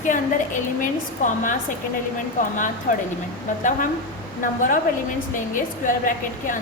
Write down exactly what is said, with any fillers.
के अंदर elements comma, second element comma, third element, मतलब हम नंबर ऑफ एलिमेंट्स लेंगे स्क्वायर ब्रैकेट के